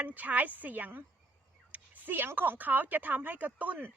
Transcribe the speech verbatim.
การใช้เสียงเสียงของเขาจะทำให้กระตุ้น